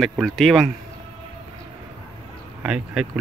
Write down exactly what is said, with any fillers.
cultivan, hay, hay